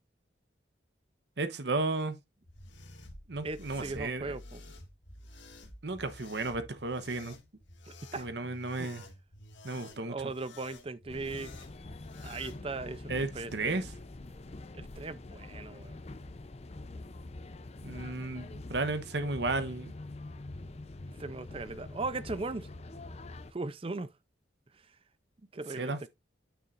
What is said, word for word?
Ezio dos. No, Este no sí que es un juego, sé. po. Nunca fui bueno para este juego, así que no. Como que no me, no me, no me gustó mucho. Otro point and click. Ahí está, eso es ¿Es perfecto. tres? El tres es bueno, weón. Mm, probablemente sea como igual. Este me gusta caleta. Oh, Catch Worms. Worms uno. Qué Sí, era, realmente